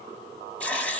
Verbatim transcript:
(no speech)